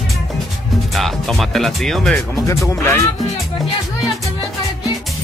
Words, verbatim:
Ah, tómatela así, hombre. ¿Cómo es que es tu cumpleaños?